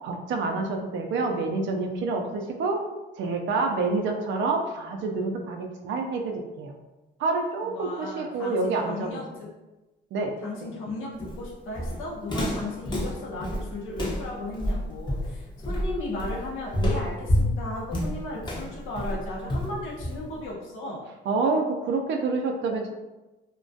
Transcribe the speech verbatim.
걱정 안 하셔도 되고요. 매니저님 필요 없으시고 제가 매니저처럼 아주 느긋하게 잘 해드릴게요. 팔을 조금 푸시고 여기 앉아보세요. 네. 당신 경력 듣고 싶다 했어? 누가 당신 이력서 나한테 줄줄 읽으라고 했냐고. 손님이 말을 하면 예 알겠습니다 하고 손님 말을 들을 줄도 알아야지. 아주 한마디를 치는 법이 없어. 아이고 그렇게 들으셨다면